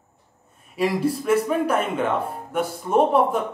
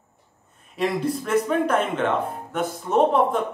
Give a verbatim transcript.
In displacement time graph, the slope of the